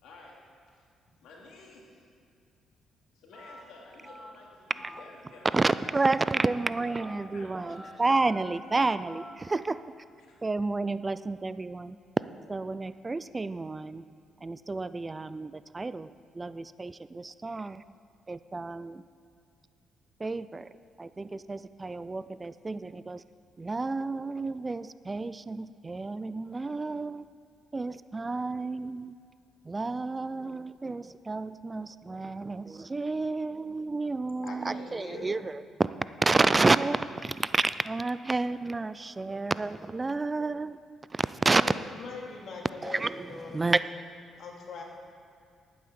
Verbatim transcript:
Well, good morning, everyone. Finally, finally. Good morning, blessings, everyone. So when I first came on and saw the um the title, "Love is Patient," the song is um favored. I think it's Hezekiah Walker that sings it. And he goes, "Love is patient, caring, love is kind. Love is felt most when it's genuine." I can't hear her. I've had my share of love. My